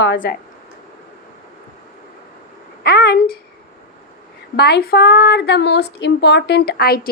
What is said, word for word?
পাওয়া যায়। And by far the most important item